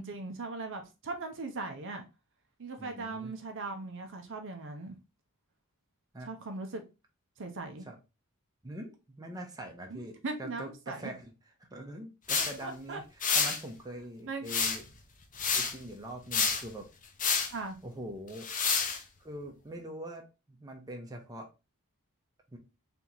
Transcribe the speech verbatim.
จริงชอบอะไรแบบชอบน้ำใสๆอ่ะกินกาแฟดำชาดำอย่างเงี้ยค่ะชอบอย่างนั้นชอบความรู้สึกใสๆไม่น่าใสนะพี่กาแฟกาแฟดำนี่ตอนนั้นผมเคยไปกินอยู่รอบนึงคือแบบโอ้โหคือไม่รู้ว่ามันเป็นเฉพาะ